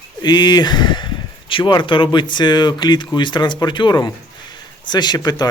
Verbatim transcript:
І чи варто робити клітку із транспортером, це ще питання.